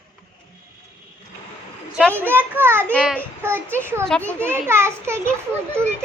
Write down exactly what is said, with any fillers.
দেখো আমি হচ্ছে সবজি দিয়ে গাছ থেকে ফুল তুলতে